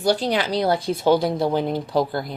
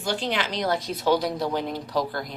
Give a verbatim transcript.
He's looking at me like he's holding the winning poker hand.